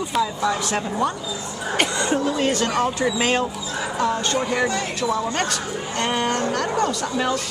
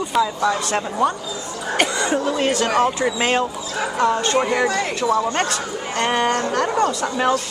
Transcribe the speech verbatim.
five five seven one. Louis is an altered male, uh, short-haired Chihuahua mix, and I don't know, something else.